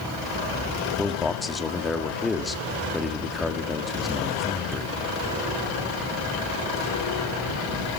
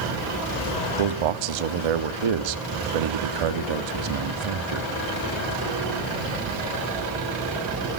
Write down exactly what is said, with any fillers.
Those boxes over there were his, ready to be carted out to his manufacturer.